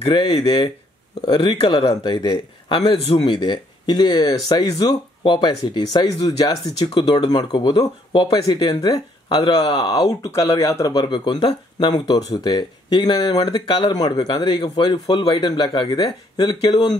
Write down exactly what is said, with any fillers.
Grey ಇದೆ, ರೀಕಲರ್ ಅಂತ ಇದೆ, ಆಮೇಲೆ ಝೂಮ್ ಇದೆ. ಇಲ್ಲಿ ಸೈಜು, ಒಪಾಸಿಟಿ, ಸೈಜ್ ಜಾಸ್ತಿ ಚಿಕ್ಕ ದೊಡ್ಡದು ಮಾಡ್ಕೋಬಹುದು. ಒಪಾಸಿಟಿ ಅಂದ್ರೆ ಅದರ ಔಟ್ ಕಲರ್ ಯಾವ ತರ ಬರಬೇಕು ಅಂತ ನಮಗೆ ತೋರಿಸುತ್ತೆ. ಈಗ ನಾನೇನು ಮಾಡಿದೆ, ಕಲರ್ ಮಾಡ್ಬೇಕಂದ್ರೆ ಈಗ ಫುಲ್ ವೈಟ್ ಅಂಡ್ ಬ್ಲಾಕ್ ಆಗಿದೆ. ಇದರಲ್ಲಿ ಕೆಲವೊಂದು